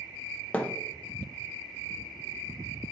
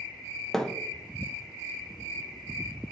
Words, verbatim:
(no speech)